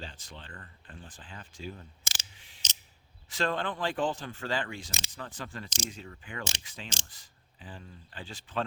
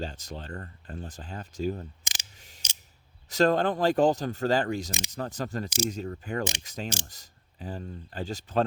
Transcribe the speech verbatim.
that slider unless I have to. And so I don't like Ultem for that reason. It's not something that's easy to repair like stainless. And I just